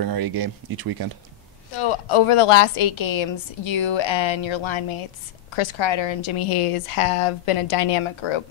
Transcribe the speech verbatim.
our A game each weekend. So over the last eight games, you and your line mates, Chris Kreider and Jimmy Hayes, have been a dynamic group.